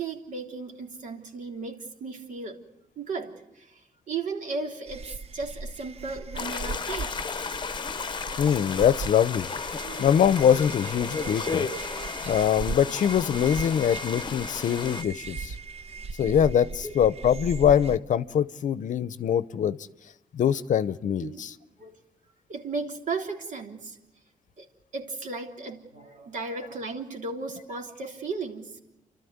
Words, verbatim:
Cake baking instantly makes me feel good, even if it's just a simple vanilla cake. Hmm, that's lovely. My mom wasn't a huge baker, um, but she was amazing at making savory dishes. So, yeah, that's uh, probably why my comfort food leans more towards those kind of meals. It makes perfect sense. It's like a direct line to those positive feelings.